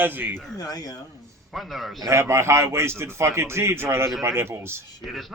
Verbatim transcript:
heavy. Yeah, yeah. When there are and have my high-waisted fucking jeans right under my nipples. It is